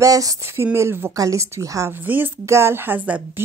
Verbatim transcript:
best female vocalist we have. This girl has a